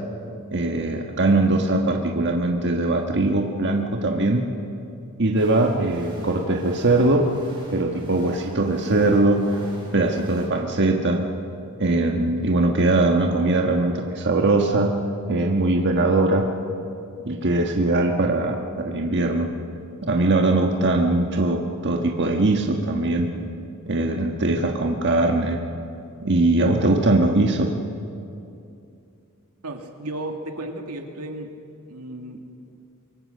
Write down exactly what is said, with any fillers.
Eh, acá en Mendoza particularmente lleva trigo blanco también, y lleva eh, cortes de cerdo, pero tipo huesitos de cerdo, pedacitos de panceta, eh, y bueno, queda una comida realmente muy sabrosa, eh, muy llenadora, y que es ideal para, para el invierno. A mí la verdad me gustan mucho todo tipo de guisos también, eh, lentejas con carne. ¿Y a vos te gustan los guisos? Bueno, yo te cuento que yo estuve